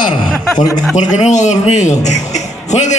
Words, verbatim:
Porque, porque no hemos dormido. Fuerte